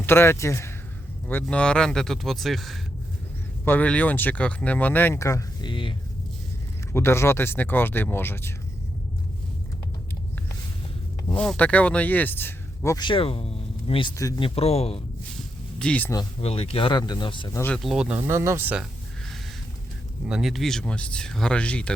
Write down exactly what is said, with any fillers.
Третє. Видно, оренди тут в оцих павільйончиках не маленька і удержатись не кожен може. Ну, таке воно є. Взагалі в місті Дніпро дійсно великі оренди на все, на житло, на, на, на все. На недвіжимость, гаражі.